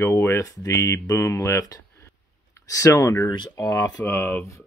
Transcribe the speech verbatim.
go with the boom lift cylinders off of